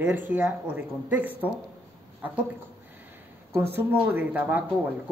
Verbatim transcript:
alergia o de contexto atópico. Consumo de tabaco o alcohol